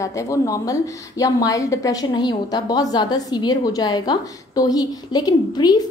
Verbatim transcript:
जाता है, वो नॉर्मल या माइल्ड डिप्रेशन नहीं होता, बहुत ज़्यादा सीवियर हो जाएगा तो ही। लेकिन ब्रीफ